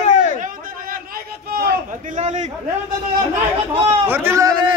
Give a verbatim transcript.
వర్ధిల్లాలి రేవంత్ అన్న గారి నాయకత్వం వర్ధిల్లాలి